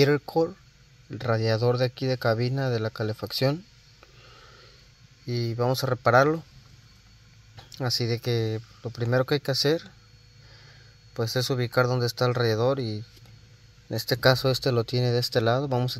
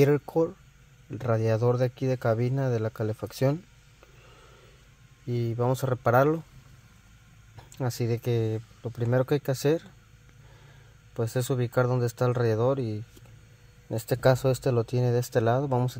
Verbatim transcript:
air core, el radiador de aquí de cabina de la calefacción, y vamos a repararlo. Así de que lo primero que hay que hacer pues es ubicar dónde está el radiador, y en este caso este lo tiene de este lado. Vamos